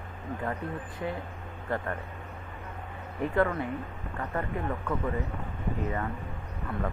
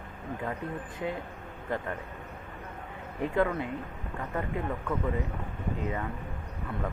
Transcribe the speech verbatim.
ঘাঁটি হচ্ছে কাতারে। এই কারণেই কাতারকে লক্ষ্য করে ইরান হামলা